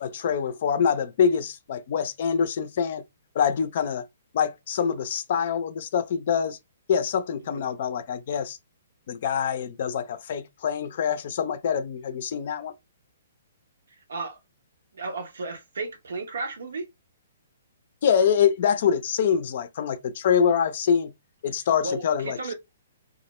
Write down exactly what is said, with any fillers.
a trailer for. I'm not the biggest like Wes Anderson fan, but I do kind of like some of the style of the stuff he does. He has something coming out about like, I guess the guy does like a fake plane crash or something like that. Have you have you seen that one? Uh, a, a fake plane crash movie? Yeah, it, it, that's what it seems like from like the trailer I've seen. It starts well, to kind of like. Me,